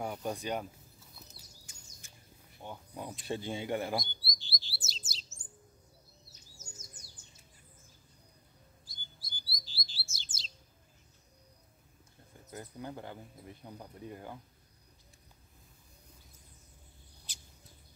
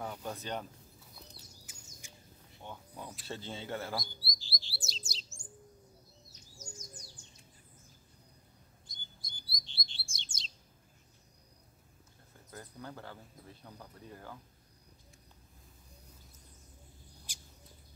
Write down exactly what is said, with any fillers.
Ah, rapaziada, ó, uma puxadinha aí, galera, ó. Essa aí parece que é mais brava, hein? Tá deixando pra briga já, ó.